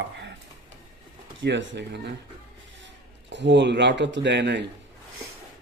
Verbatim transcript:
কি আছে এখানে? খোল, রাউটার তো দেয় নাই।